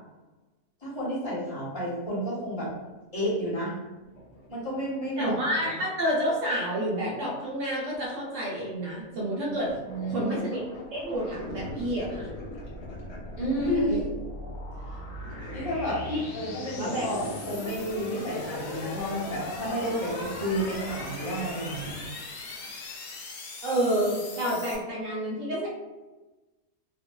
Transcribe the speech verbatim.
ถ้าคนที่ใส่ขาวไปคนก็คงแบบเอ๊ะอยู่นะมันก็ไม่ไม่แต่ว่าถ้าเจอเจ้าสาวหรือแบ็คดรอปข้างหน้าก็จะเข้าใจเองนะสมมติถ้าเกิดคนไม่สนิทได้ดูหนังแบบพี่อะค่ะอืมนี่ถ้าแบบพี่เออถ้าเป็นแบบคงไม่มีไม่ใส่ขาวนะเพราะแบบถ้าไม่ได้เป็นคุยเป็นขาวได้เออแต่แต่งแต่งงานนึงที่ก็ใส่